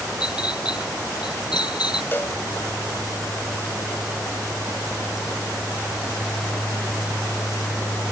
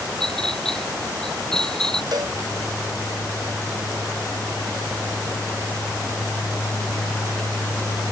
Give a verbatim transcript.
(no speech)